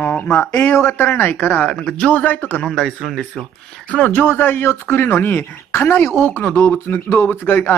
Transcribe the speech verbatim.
まあ、栄養が足りないから、なんか錠剤とか飲んだりするんですよ。その錠剤を作るのに、かなり多くの動物、動物が、